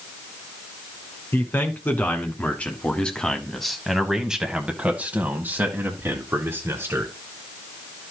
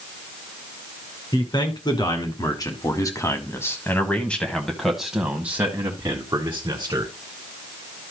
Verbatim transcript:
He thanked the diamond merchant for his kindness and arranged to have the cut stone set in a pin for Miss Nestor.